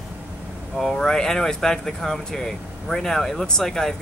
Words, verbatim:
Alright, anyways, back to the commentary. Right now, it looks like I've